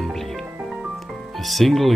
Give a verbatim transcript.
A single